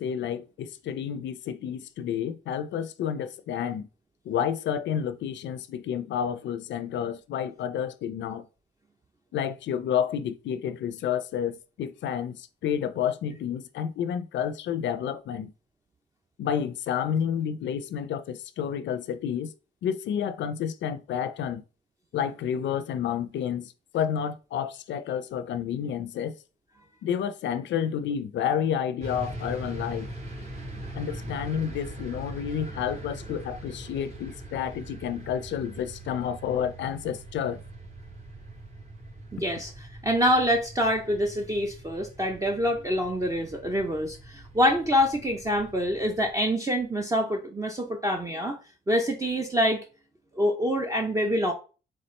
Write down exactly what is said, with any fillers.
say like studying these cities today help us to understand why certain locations became powerful centers while others did not. Like geography dictated resources, defense, trade opportunities, and even cultural development. By examining the placement of historical cities, we see a consistent pattern, like rivers and mountains were not obstacles or conveniences. They were central to the very idea of urban life. Understanding this, you know, really help us to appreciate the strategic and cultural wisdom of our ancestors. Yes, and now let's start with the cities first that developed along the ris- rivers. One classic example is the ancient Mesopot- Mesopotamia, where cities like Ur and Babylon